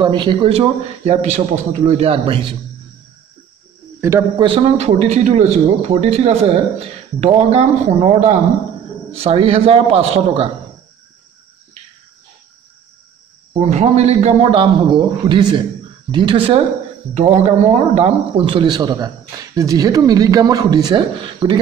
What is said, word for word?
আমি শেষ কৰিছোঁ ইয়াৰ পিছৰ প্ৰশ্নটোলৈ এতিয়া আগবাঢ়িছোঁ এটা কোৱেশ্চন নম্বৰ ফৰ্টি থ্ৰী টো লৈছোঁ ফৰ্টি থ্ৰী আছে দহ গ্ৰাম সোণৰ দাম চাৰি হাজাৰ পাঁচশ টকা পোন্ধৰ মিলিগ্ৰামৰ দাম হ'ব সুধিছে দি থৈছে দহ গ্ৰামৰ দাম পঞ্চল্লিছ টকা যেহেতু মিলিগ্ৰামত সুধিছে গতিকে